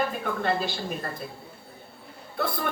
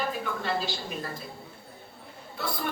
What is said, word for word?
Recognition मिलना चाहिए। तो